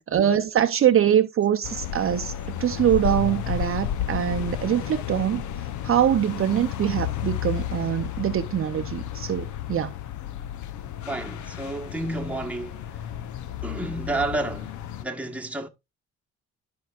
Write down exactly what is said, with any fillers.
Uh, such a day forces us to slow down, adapt, and reflect on how dependent we have become on the technology. So, yeah. Fine. So think a morning, the alarm that is disturb